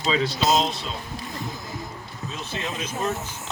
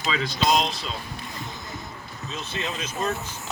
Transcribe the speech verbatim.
quite a stall, so we'll see how this works.